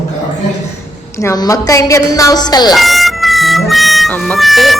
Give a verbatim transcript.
നമ്മക്ക് അതിന്റെ ഒന്നും ആവശ്യമല്ല. നമ്മക്ക്